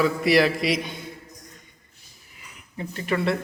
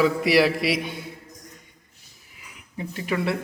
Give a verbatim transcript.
വൃത്തിയാക്കി ഇട്ടിട്ടുണ്ട്.